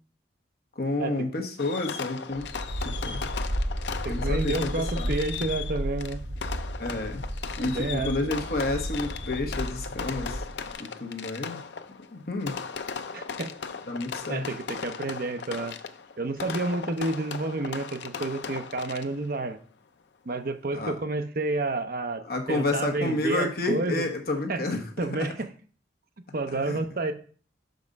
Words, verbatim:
É, com tem, pessoas, sabe? Tem, tem que vender o próprio peixe, né, também, né? É. E tipo, é. quando a gente conhece o peixe, as escamas e tudo mais, hum, dá muito certo. É, tem que, tem que aprender, então. Eu não sabia muito de desenvolvimento, essas coisas assim, eu ficava mais no design. Mas depois ah, que eu comecei a... A, a conversar comigo aqui, coisa, eu tô brincando. Também. Pô, agora eu vou sair.